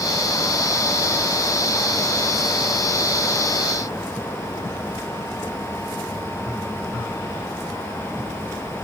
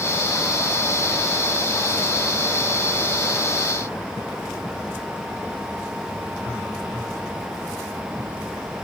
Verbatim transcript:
(no speech)